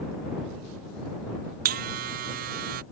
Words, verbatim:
(no speech)